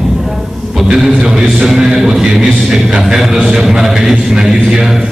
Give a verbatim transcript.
Ποτέ δεν θεωρήσαμε ότι εμείς εκ καθέδρας έχουμε ανακαλύψει την αλήθεια